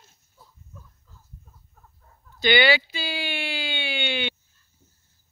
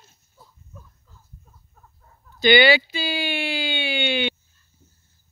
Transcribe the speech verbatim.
Dirty!